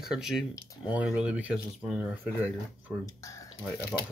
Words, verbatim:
Crunchy, only really because it's been in the refrigerator for like about